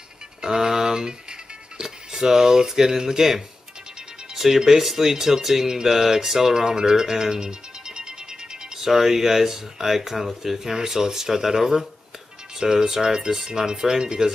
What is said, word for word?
Um, so let's get in the game. So you're basically tilting the accelerometer, and sorry you guys, I kind of looked through the camera, so let's start that over. So sorry if this is not in frame because